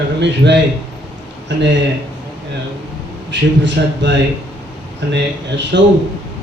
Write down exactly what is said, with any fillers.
રમેશભાઈ અને શિવપ્રસાદભાઈ અને સૌ